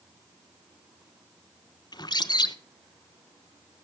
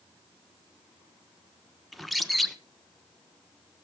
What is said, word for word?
(no speech)